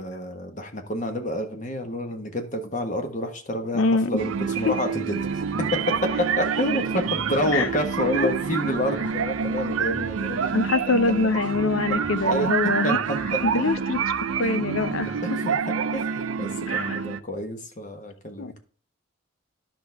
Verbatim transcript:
آه، ده احنا كنا هنبقى أغنياء لولا إن جدك باع الأرض وراح اشترى بيها حفلة لأم كلثوم رفعت الجد. ضربوا كف وقال له في من الأرض يا عم نعمل إيه؟ انا حاسه ولادنا هيعملوا معانا كده، اللي هو انت ليه اشتريتش بيتكوين يا جماعه؟ بس كان الموضوع كويس فكلمك.